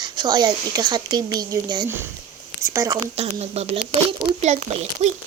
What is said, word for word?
So, ayan, ikakat ko yung video niyan. Kasi para kung tama magbablog ba yan? Uy, vlog ba yan? Uy,